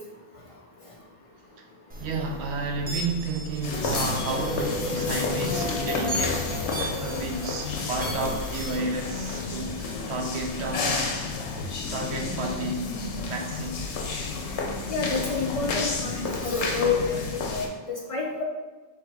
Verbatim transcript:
Yeah, I've been thinking uh, how to scientists dedicate uh, which part of your target uh, target for the vaccine. Yeah, that's an important point for the growth. Despite